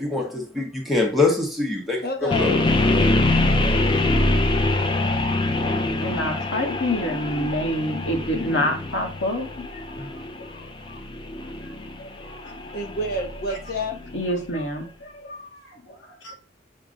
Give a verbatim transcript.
You want to speak? You can. Blessings to you. Thank you for coming up. When I typed in your name, it did not pop up. And where? WhatsApp? Yes, ma'am.